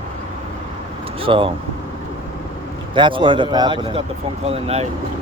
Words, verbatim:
So that's well, what ended up happening. I just got the phone call at night.